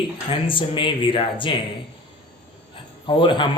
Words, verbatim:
हंस में विराजें और हम